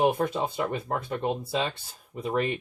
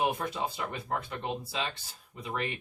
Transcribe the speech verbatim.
Well, first I'll start with markets by Goldman Sachs with a rate